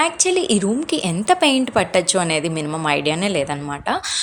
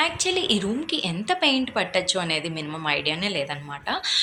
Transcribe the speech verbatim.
Actually ఈ రూమ్కి ఎంత పెయింట్ పట్టచ్చు అనేది మినిమం ఐడియానే లేదనమాట.